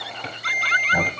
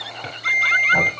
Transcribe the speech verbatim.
(no speech)